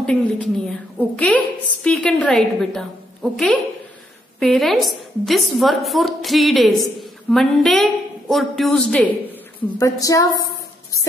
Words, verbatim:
लिखनी है। Okay, speak and right बेटा। Okay parents, this work for three days, Monday और ट्यूसडे बच्चा